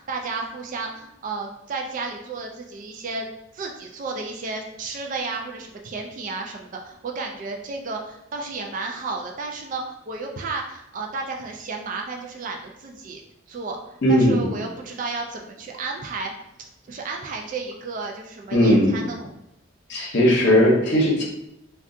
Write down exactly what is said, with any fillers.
大家互相呃在家里做的自己一些自己做的一些吃的呀，或者什么甜品呀什么的，我感觉这个倒是也蛮好的。但是呢，我又怕呃大家可能嫌麻烦，就是懒得自己做，但是我嗯又不知道要怎么去安排，就是安排这一个就是什么野餐的。嗯，其实其实